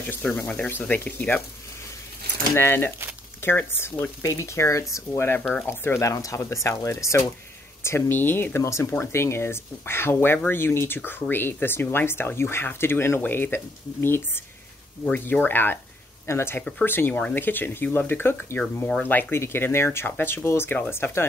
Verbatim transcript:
just threw them in there so they could heat up. And then carrots, look, baby carrots, whatever, I'll throw that on top of the salad. So to me, the most important thing is, however you need to create this new lifestyle, you have to do it in a way that meets where you're at and the type of person you are in the kitchen. If you love to cook, you're more likely to get in there, chop vegetables, get all that stuff done.